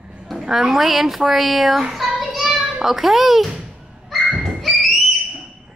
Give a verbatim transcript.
I'm waiting for you. Okay.